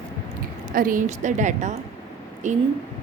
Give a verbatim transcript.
Arrange the data in